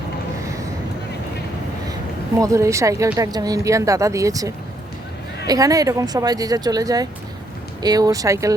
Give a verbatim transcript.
মধুর এই সাইকেলটা একজন ইন্ডিয়ান দাদা দিয়েছে। এখানে এরকম সবাই যে যা চলে যায়, এ ওর সাইকেল